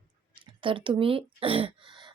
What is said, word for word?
तर तुम्ही